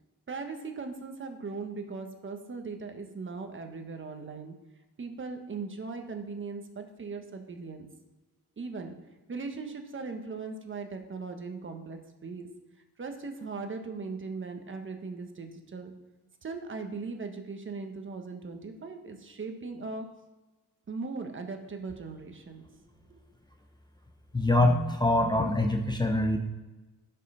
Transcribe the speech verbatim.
Privacy concerns have grown because personal data is now everywhere online. People enjoy convenience but fear surveillance. Even relationships are influenced by technology in complex ways. Trust is harder to maintain when everything is digital. Still, I believe education in two thousand twenty-five is shaping a more adaptable generations. Your thought on education